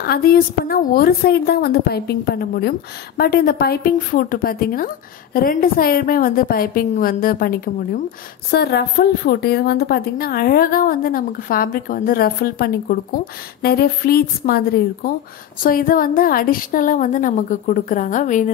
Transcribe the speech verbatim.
அது யூஸ் பண்ணால் ஒரு சைடு தான் வந்து பைப்பிங் பண்ண முடியும். பட் இந்த பைப்பிங் ஃபுட் பார்த்திங்கன்னா ரெண்டு சைடுமே வந்து பைப்பிங் வந்து பண்ணிக்க முடியும். ஸோ ரஃபிள் ஃபுட் இது வந்து பார்த்திங்கன்னா அழகாக வந்து நமக்கு ஃபேப்ரிக் வந்து ரஃபிள் பண்ணி கொடுக்கும், நிறைய ஃப்ளீட்ஸ் மாதிரி இருக்கும். ஸோ இதை வந்து அடிஷ்னலாக வந்து நமக்கு கொடுக்குறாங்க வேணும்